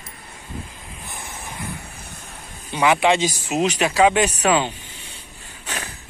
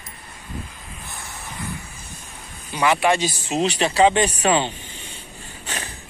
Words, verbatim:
Matar de susto é cabeção.